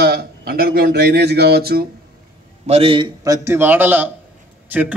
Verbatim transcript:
under ground drainage కావచ్చు, మరి ప్రతి వాడల చెట్లు